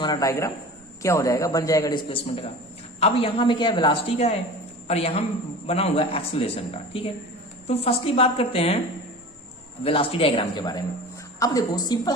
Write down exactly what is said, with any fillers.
हमारा डायग्राम क्या हो जाएगा, बन जाएगा डिस्प्लेसमेंट का। अब यहाँ में क्या है, वेलोसिटी का है और यहाँ बनाऊंगा एक्सेलरेशन का, ठीक है। तो फर्स्टली बात करते हैं वेलोसिटी डायग्राम के बारे में। अब देखो सिंपल